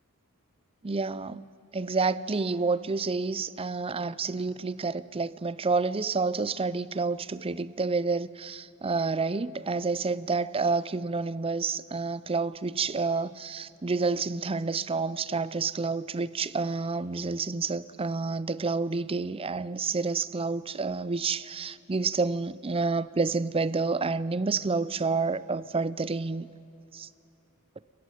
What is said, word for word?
Yeah, exactly. What you say is uh, absolutely correct. Like meteorologists also study clouds to predict the weather, uh, right? As I said, that uh, cumulonimbus uh, clouds, which uh, results in thunderstorms, stratus clouds, which uh, results in uh, the cloudy day, and cirrus clouds, uh, which gives them uh, pleasant weather, and nimbus clouds are uh, for the rain.